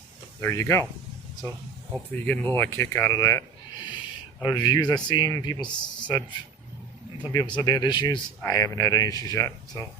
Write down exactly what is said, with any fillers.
there you go. So hopefully you're getting a little kick out of that. Other reviews I've seen, people said, some people said they had issues. I haven't had any issues yet. So